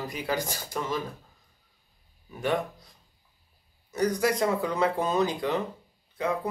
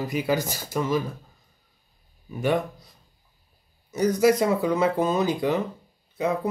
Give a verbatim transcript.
în fiecare săptămână. Da? Îți dai seama că lumea comunică, că acum